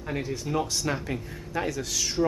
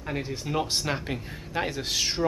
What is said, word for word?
and it is not snapping. That is a strong